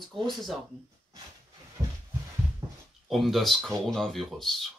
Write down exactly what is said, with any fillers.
große Sorgen. Um das Coronavirus.